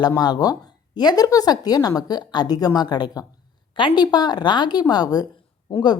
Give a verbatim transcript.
பலமாகும், எதிர்ப்பு சக்தியும் நமக்கு அதிகமாக கிடைக்கும். கண்டிப்பாக ராகி மாவு உங்கள்